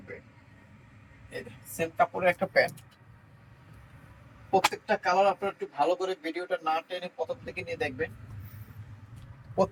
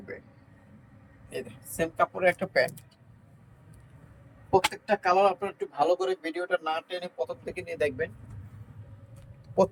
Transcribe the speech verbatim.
Same কাপড়ের একটা pant. প্রত্যেকটা কালার আপনারা একটু ভালো করে ভিডিওটা না টেনে প্রথম থেকে নিয়ে দেখবেন।